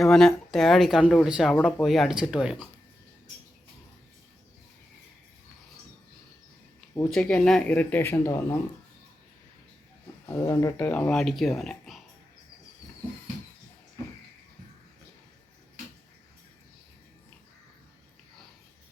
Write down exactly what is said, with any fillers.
ഇവനെ തേടി കണ്ടുപിടിച്ച് അവിടെ പോയി അടിച്ചിട്ട് വരും. പൂച്ചയ്ക്ക് തന്നെ ഇറിറ്റേഷൻ തോന്നും. അത് കണ്ടിട്ട് അവൾ അടിക്കും അവനെ.